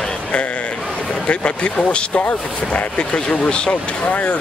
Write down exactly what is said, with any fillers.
And but people were starving for that because we were so tired